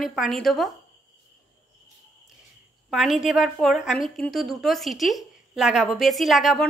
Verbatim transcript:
আমি পানি দেব। পানি দেবার পর আমি কিন্তু দুটো সিটি লাগাবো, বেশি লাগাবো